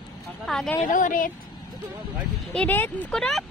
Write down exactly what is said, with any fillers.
आ गए दो रेत, ये रेत को ना